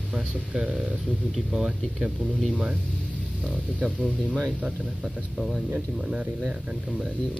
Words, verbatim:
masuk ke suhu di bawah tiga puluh lima. Kalau tiga puluh lima itu adalah batas bawahnya, di mana relay akan kembali